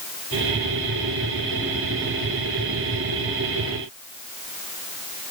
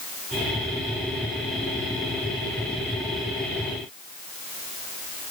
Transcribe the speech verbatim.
(no speech)